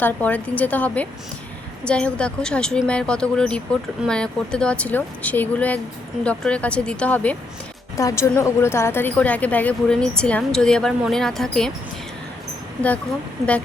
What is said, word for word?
তার পরের দিন যেতে হবে। যাই হোক, দেখো শাশুড়ি মায়ের কতগুলো রিপোর্ট মানে করতে দেওয়া ছিল, সেইগুলো এক ডক্টরের কাছে দিতে হবে। তার জন্য ওগুলো তাড়াতাড়ি করে আগে ব্যাগে ভরে নিচ্ছিলাম, যদি আবার মনে না থাকে। দেখো ব্যাগ